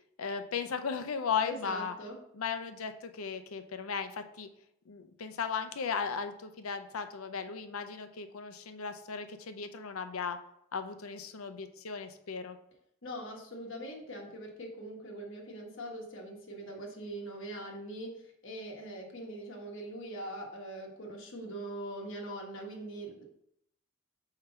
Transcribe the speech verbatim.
Ehm, pensa quello che vuoi, ma Esatto. ma è un oggetto che che per me infatti, mhmm, pensavo anche a al tuo fidanzato, vabbè lui immagino che conoscendo la storia che c'è dietro non abbia avuto nessuna obiezione, spero. No, assolutamente, anche perché comunque col mio fidanzato stiamo insieme da quasi nove anni e, ehm, quindi diciamo che lui ha, uhm, conosciuto mia nonna, quindi l